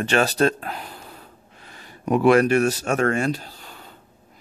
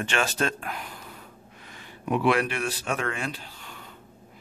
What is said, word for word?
Adjust it. We'll go ahead and do this other end.